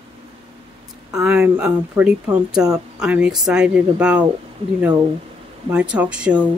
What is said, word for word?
I'm uh, pretty pumped up. I'm excited about, you know, my talk show